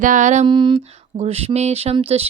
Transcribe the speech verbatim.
दारं ग्रीष्मेशं च